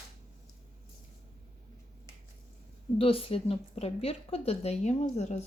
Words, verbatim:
Дослідну пробірку додаємо зараз.